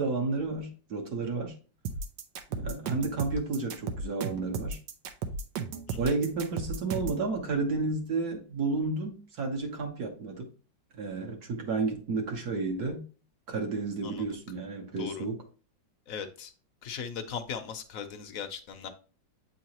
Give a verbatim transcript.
alanları var, rotaları var. Hem de kamp yapılacak çok güzel alanları var. Oraya gitme fırsatım olmadı ama Karadeniz'de bulundum. Sadece kamp yapmadım. Ee, çünkü ben gittiğimde kış ayıydı. Karadeniz'de Anladım. biliyorsun yani epey Doğru. soğuk. Evet. Kış ayında kamp yapması Karadeniz gerçekten